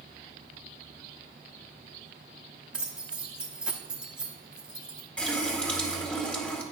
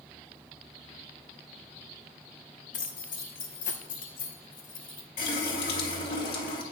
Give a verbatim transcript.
(no speech)